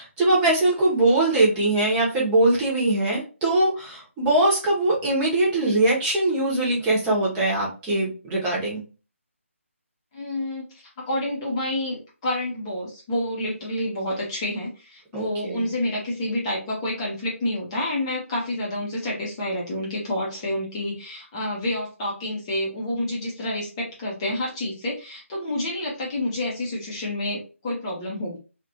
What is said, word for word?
जब आप ऐसे उनको बोल देती हैं या फिर बोलती भी हैं, तो बॉस का वो इमीडिएट रिएक्शन यूजुअली कैसा होता है आपके regarding? According to my current boss, वो लिटरली बहुत अच्छे हैं। वो ओके। उनसे मेरा किसी भी टाइप का कोई कॉन्फ्लिक्ट नहीं होता है, एंड मैं काफी ज्यादा उनसे सेटिस्फाई रहती हूँ, उनके थॉट्स से, उनकी वे ऑफ टॉकिंग से, वो मुझे जिस तरह रिस्पेक्ट करते हैं हर चीज से। तो मुझे नहीं लगता कि मुझे ऐसी सिचुएशन में कोई प्रॉब्लम हो।